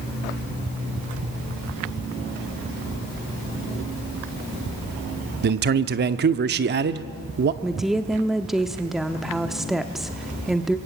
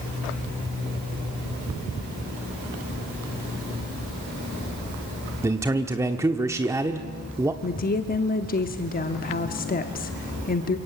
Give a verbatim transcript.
Then turning to Vancouver, she added, "What?" Medea then led Jason down the palace steps and through